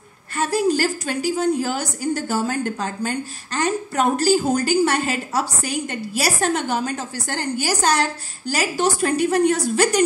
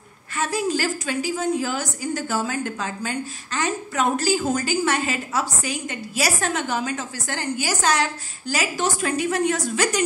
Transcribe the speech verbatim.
Having lived twenty-one years in the government department and proudly holding my head up saying that yes, I'm a government officer and yes, I have led those twenty-one years with